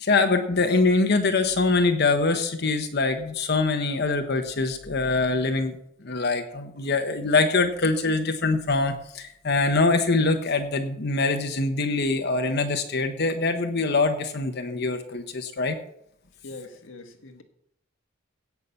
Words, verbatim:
Yeah, but the, in India there are so many diversities, like so many other cultures uh, living. Like yeah, like your culture is different from. Uh, now, if you look at the marriages in Delhi or another state, they, that would be a lot different than your cultures, right? Yes, yes. It